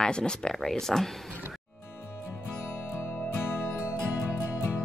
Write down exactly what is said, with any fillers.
as in a spare razor.